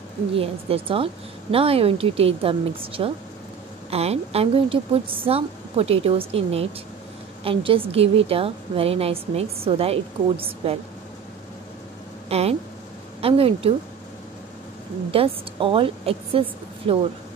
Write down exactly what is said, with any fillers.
Yes, that's all. Now I want to take the mixture and I'm going to put some potatoes in it and just give it a very nice mix so that it coats well. And I'm going to dust all excess flour